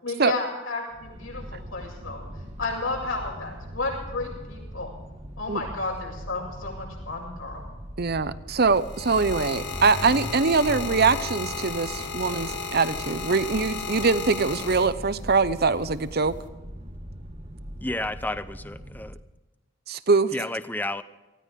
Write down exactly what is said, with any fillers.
I mean, So yeah, actually beautiful place though. I love Halifax. What great people. Oh my God, they're so so much fun, Carl. Yeah. So so anyway, I, any any other reactions to this woman's attitude? Were you you didn't think it was real at first, Carl? You thought it was like a joke? Yeah, I thought it was a, a spoof. Yeah, like reality.